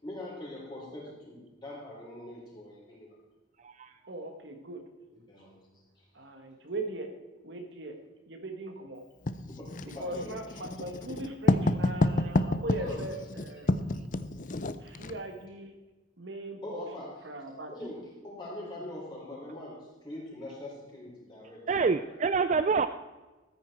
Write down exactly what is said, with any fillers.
Me uncle yɛ posted to dan awɛmu no nti wɔyɛ England. Oh, okay, good. Yeah. Uh, nti we deɛ we deɛ yɛbɛdi nkɔmmɔ. Because na my movie French na we yɛ sɛ C I D main boss kra but opa me family offer but me man straight to national security director. Hey, and as I go